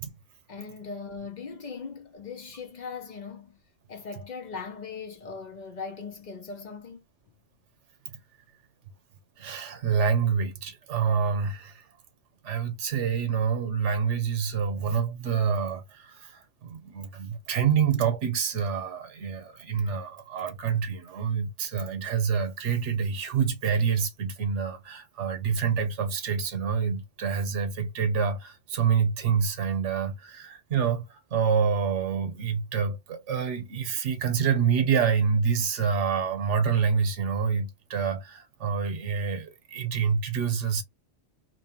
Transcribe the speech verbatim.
And uh, do you think this shift has, you know, affected language or uh, writing skills or something? Language. Um, I would say, you know, language is uh, one of the trending topics uh, yeah, in uh, our country. You know, it's uh, it has uh, created a huge barriers between uh, uh, different types of states. You know, it has affected uh, so many things, and uh, you know, uh, it uh, uh, if we consider media in this uh, modern language, you know, it uh, uh, it introduces